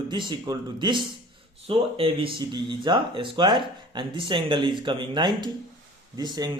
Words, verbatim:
this equal to this. So A B C D is a square and this angle is coming ninety. This angle